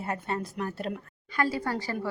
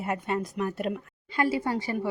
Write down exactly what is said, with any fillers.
had fans matram haldi function